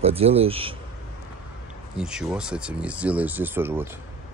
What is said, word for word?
поделаешь, ничего с этим не сделаешь. Здесь тоже вот